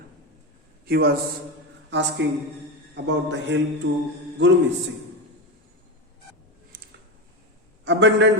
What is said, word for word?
He was asking about the help to Gurmeet Singh. Abandoned